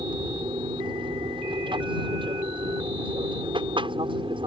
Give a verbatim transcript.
It's not, it's not